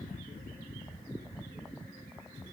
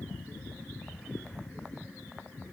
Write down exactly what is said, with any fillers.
(no speech)